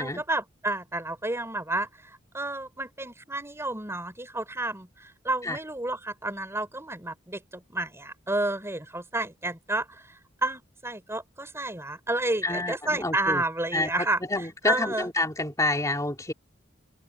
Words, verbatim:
มันก็แบบ อ่า แต่เราก็ยังแบบว่า เออ มันเป็นค่านิยมเนาะที่เขาทำ เราค่ไม่ะ รู้หรอกค่ะ ตอนนั้นเราก็เหมือนแบบเด็กจบใหม่อะ เออ เห็นเขาใส่กันก็ อ้าว ใส่ก็ ก็ใส่วะ อะไรอย่างอเา งี้ย ก็ใส่ตโอเค าม อะไรออา ย่างเงี้ยก็ ค่ะ ก็ทำ เอก็ทำตอ าม ๆ กันไป อา โอเค